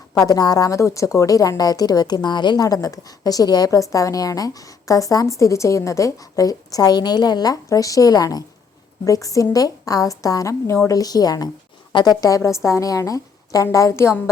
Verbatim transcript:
പതിനാറാമത് ഉച്ചകോടി രണ്ടായിരത്തി ഇരുപത്തി നാലിൽ നടന്നത്. അത് ശരിയായ പ്രസ്താവനയാണ്. കസാൻ സ്ഥിതി ചെയ്യുന്നത് ചൈനയിലല്ല, റഷ്യയിലാണ്. ബ്രിക്സിൻ്റെ ആസ്ഥാനം ന്യൂഡൽഹിയാണ്. അത് തെറ്റായ പ്രസ്താവനയാണ്. രണ്ടായിരത്തി ഒമ്പത്